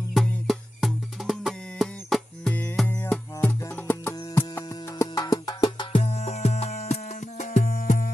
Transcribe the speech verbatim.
(no speech)